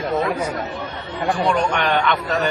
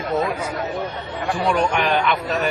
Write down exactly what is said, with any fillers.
Tomorrow uh, after. Uh,